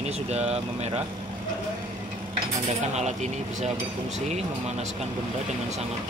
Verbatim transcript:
Ini sudah memerah, menandakan alat ini bisa berfungsi memanaskan benda dengan sangat